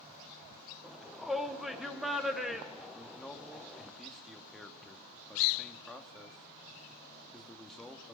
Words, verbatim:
Oh, the humanities! Noble and bestial character, by the same process, is the result of